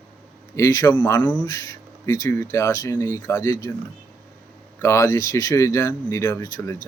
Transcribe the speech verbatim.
এইসব মানুষ পৃথিবীতে আসেন এই কাজের জন্য। কাজ শেষ হয়ে যান, নীরবে চলে যান।